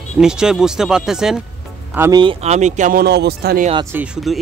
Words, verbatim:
নিশ্চয়ই বুঝতে পারতেছেন আমি আমি কেমন অবস্থানে আছি। শুধু